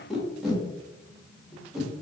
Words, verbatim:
(no speech)